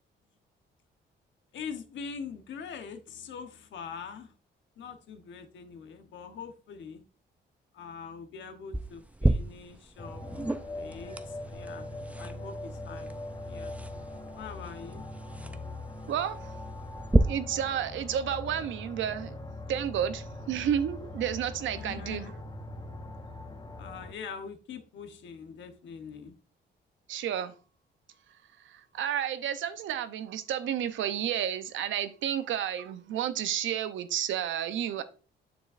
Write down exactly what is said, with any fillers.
It's been great so far. Not too great anyway, but hopefully uh, we'll be able to finish up it. Yeah, I hope it's fine. Yeah. What about you? Well, it's uh it's overwhelming, but thank God. There's nothing I can do. Uh, yeah, we keep pushing, definitely. Sure. All right, there's something that have been disturbing me for years, and I think I want to share with uh, you.